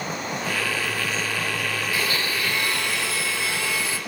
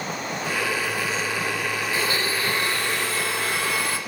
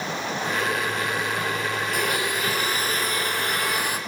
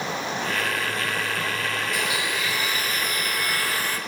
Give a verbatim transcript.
(no speech)